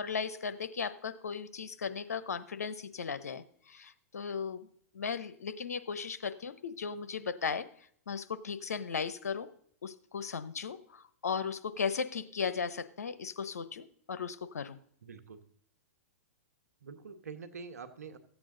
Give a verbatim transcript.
Realise कर दे कि आपका कोई चीज़ करने का कॉन्फिडेंस ही चला जाए। तो मैं लेकिन ये कोशिश करती हूँ कि जो मुझे बताए मैं उसको ठीक से एनालाइज़ करूँ, उसको समझूँ और उसको कैसे ठीक किया जा सकता है इसको सोचूँ और उसको करूँ। बिल्कुल। बिल्कुल, कहीं न कहीं आपने